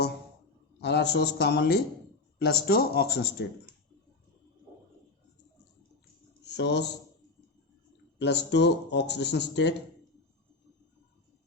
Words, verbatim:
R shows commonly plus two oxidation state. Shows plus two oxidation state.